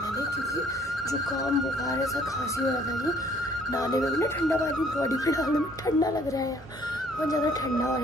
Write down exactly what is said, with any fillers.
क्योंकि जुकाम बुखार ऐसा खांसी हो रहा था। ये नहाने में भी ना ठंडा पानी बॉडी पे डालने में ठंडा लग रहा है, बहुत ज़्यादा ठंडा हो रहा है।